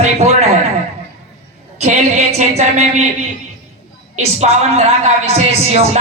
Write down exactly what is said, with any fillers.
परिपूर्ण है। खेल के क्षेत्र में भी इस पावन धरा का विशेष योगदान